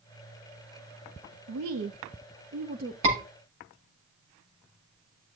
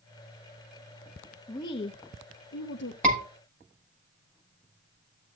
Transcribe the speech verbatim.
We, we will do